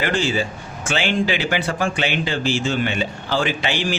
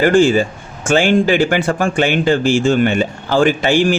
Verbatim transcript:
ಎರಡು ಇದೆ. Client depends upon client ಇದು ಮೇಲೆ ಅವ್ರಿಗೆ ಟೈಮ್